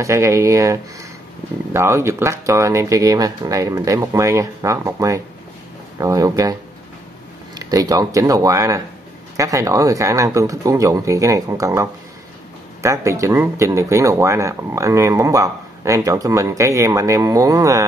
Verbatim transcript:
sẽ gây đỡ giật lắc cho anh em chơi game ha. Đây mình để một mê nha, đó một mê rồi. Ok, thì chọn chỉnh đồ họa nè, cách thay đổi về khả năng tương thích ứng dụng thì cái này không cần đâu. Các tùy chỉnh trình điều khiển đồ họa nè, anh em bấm vào, anh em chọn cho mình cái game mà anh em muốn